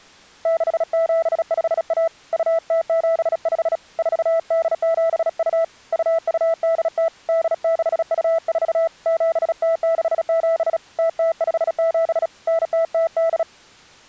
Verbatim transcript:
(no speech)